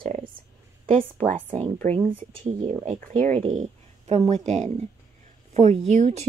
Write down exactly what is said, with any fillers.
answers. This blessing brings to you a clarity from within for you to